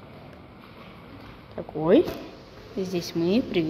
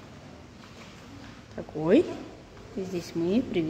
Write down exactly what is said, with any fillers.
такой. Здесь мы привязали.